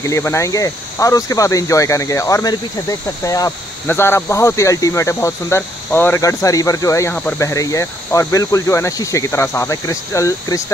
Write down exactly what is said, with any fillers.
के लिए बनाएंगे और उसके बाद एंजॉय करेंगे। और मेरे पीछे देख सकते हैं आप, नज़ारा बहुत ही अल्टीमेट है, बहुत सुंदर। और गड़सा रिवर जो है यहाँ पर बह रही है और बिल्कुल जो है ना शीशे की तरह साफ है, क्रिस्टल क्रिस्टल